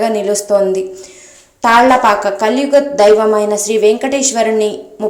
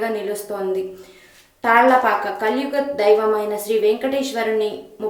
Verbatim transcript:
నిలుస్తోంది. తాళ్లపాక కలియుగ దైవమైన శ్రీ వెంకటేశ్వరుని